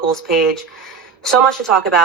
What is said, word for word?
page. So much to talk about.